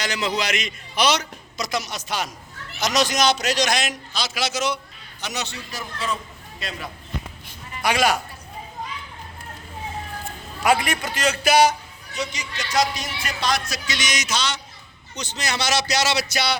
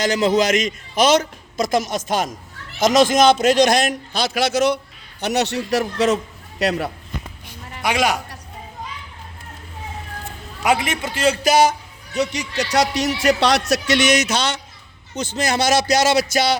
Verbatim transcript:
महुआरी और प्रथम स्थान। अर्नव सिंह, आप रेज योर हैंड, हाथ खड़ा करो। अर्नव सिंह की तरफ करो कैमरा। अगला अगली प्रतियोगिता जो कि कक्षा तीन से पाँच तक के लिए ही था, उसमें हमारा प्यारा बच्चा